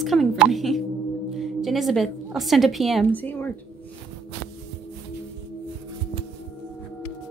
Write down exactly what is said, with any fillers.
It's coming from me. Jen Elizabeth, I'll send a P M. See, it worked.